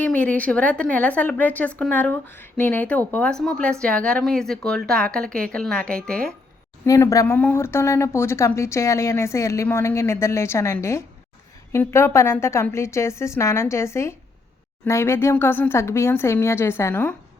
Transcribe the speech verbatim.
మీరు ఈ శివరాత్రిని ఎలా సెలబ్రేట్ చేసుకున్నారు? నేనైతే ఉపవాసము ప్లస్ జాగారం ఈజ్ ఈక్వల్ టు ఆకలి కేకలు. నాకైతే నేను బ్రహ్మ ముహూర్తంలోనే పూజ కంప్లీట్ చేయాలి అనేసి ఎర్లీ మార్నింగ్ నిద్ర లేచానండి. ఇంట్లో పనంతా కంప్లీట్ చేసి స్నానం చేసి నైవేద్యం కోసం సగ్గుబియ్యం సేమియా చేశాను.